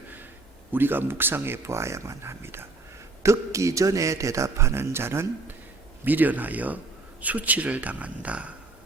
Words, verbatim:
우리가 묵상해 보아야만 합니다. 듣기 전에 대답하는 자는 미련하여 수치를 당한다.